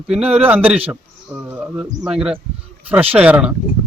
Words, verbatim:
പിന്നെ ഒരു അന്തരീക്ഷം, അത് ഭയങ്കര ഫ്രഷ് എയറാണ്.